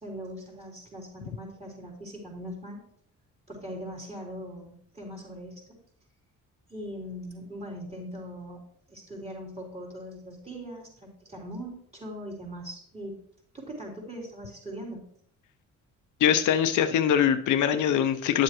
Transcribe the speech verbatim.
me gustan las, las matemáticas y la física, menos mal, porque hay demasiado tema sobre esto. Y bueno, intento estudiar un poco todos los días, practicar mucho y demás. ¿Y tú qué tal? ¿Tú qué estabas estudiando? Yo este año estoy haciendo el primer año de un ciclo